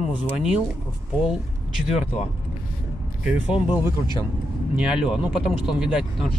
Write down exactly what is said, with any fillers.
Ему звонил в пол четвертого. Телефон был выключен. Не алло. Ну, потому что он, видать, он